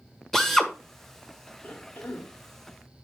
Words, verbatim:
(no speech)